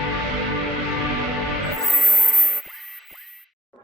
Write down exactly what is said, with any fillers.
(no speech)